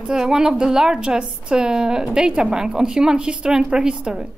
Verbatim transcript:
One of the largest uh, data bank on human history and prehistory.